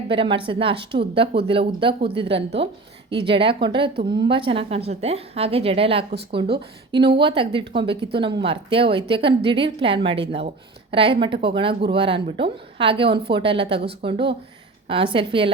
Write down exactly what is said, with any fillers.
ಬೇರೆ ಮಾಡಿಸಿದ್ನ ಅಷ್ಟು ಉದ್ದ ಕೂದಲಿಲ್ಲ. ಉದ್ದ ಕೂದಲಿದ್ರಂತೂ ಈ ಜಡೆ ಹಾಕ್ಕೊಂಡ್ರೆ ತುಂಬ ಚೆನ್ನಾಗಿ ಕಾಣಿಸುತ್ತೆ. ಹಾಗೆ ಜಡೆಯಲ್ಲಿ ಹಾಕಿಸ್ಕೊಂಡು ಇನ್ನು ಹೂವು ತೆಗೆದಿಟ್ಕೊಬೇಕಿತ್ತು, ನಮ್ಗೆ ಮರ್ತೇ ಹೋಯ್ತು. ಯಾಕಂದ್ರೆ ದಿಢೀರ್ ಪ್ಲ್ಯಾನ್ ಮಾಡಿದ್ದು ನಾವು ರಾಯರ ಮಠಕ್ಕೆ ಹೋಗೋಣ ಗುರುವಾರ ಅಂದ್ಬಿಟ್ಟು. ಹಾಗೆ ಒಂದು ಫೋಟೋ ಎಲ್ಲ ತೆಗೆಸ್ಕೊಂಡು ಸೆಲ್ಫಿ ಎಲ್ಲ